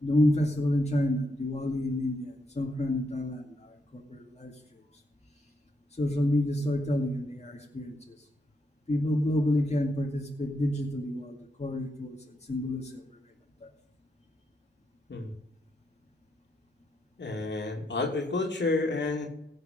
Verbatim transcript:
the Moon Festival in China, Diwali in India, and Songkran in Thailand now incorporate live streams, social media storytelling, and A R experiences. People globally can participate digitally while the core rituals and symbolism remain untouched. Mhm. And agriculture and